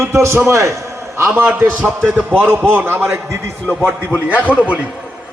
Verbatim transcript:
যুদ্ধের সময় আমার যে সবচেয়ে বড় বোন, আমার এক দিদি ছিল, বড়দি বলি, এখনো বলি,